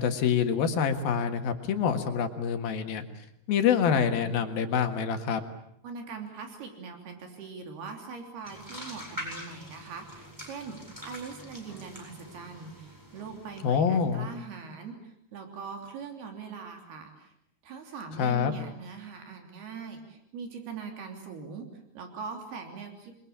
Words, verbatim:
นตาซีหรือว่าไซไฟนะครับที่เหมาะสำหรับมือใหม่เนี่ยมีเรื่องอะไรแนะนำได้บ้างไหมล่ะครับวรรณกรรมคลาสสิกแนวแฟนตาซีหรือว่าไซไฟที่เหมาะกับมือใหม่นะคะ เช่น อลิซ ในดินแดนมหัศจรรย์โลกใบใหโอ้ม่อันกล้าหาญแล้วก็เครื่องย้อนเวลาค่ะ ทั้งสามครัเล่มเนี่ยบเนื้อหาอ่านง่าย มีจินตนาการสูง แล้วก็แฝงแนวคิด